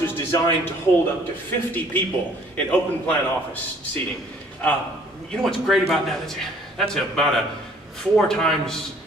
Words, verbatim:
was designed to hold up to fifty people in open plan office seating. Uh, you know what's great about that? That's, that's about a four times